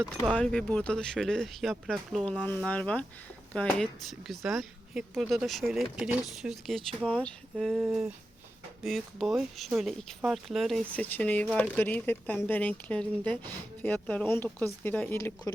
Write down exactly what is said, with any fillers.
var ve burada da şöyle yapraklı olanlar var. Gayet güzel. Evet, burada da şöyle pirinç süzgeci var. Ee, büyük boy. Şöyle iki farklı renk seçeneği var. Gri ve pembe renklerinde. Fiyatları on dokuz lira elli kuruş.